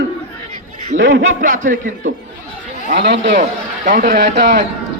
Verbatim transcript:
লৌহ প্রাচীরে কিন্তু আনন্দ কাউন্টার অ্যাটাক